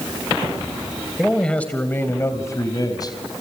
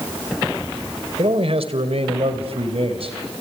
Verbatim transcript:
It only has to remain another three days.